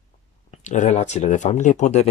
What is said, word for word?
Relațiile de familie pot deveni